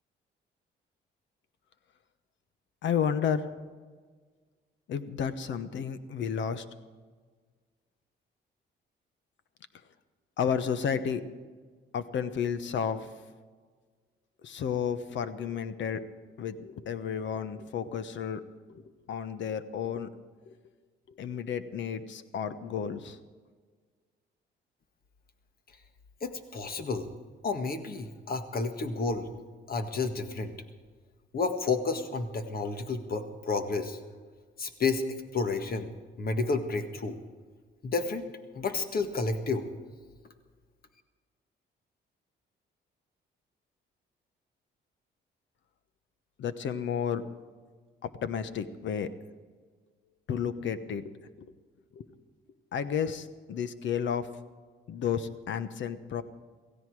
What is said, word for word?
I wonder if that's something we lost. Our society often feels soft, so fragmented with everyone focused on their own immediate needs or goals. It's possible, or maybe our collective goals are just different. We are focused on technological pro- progress, space exploration, medical breakthrough. Different, but still collective. That's a more optimistic way to look at it. I guess the scale of those ancient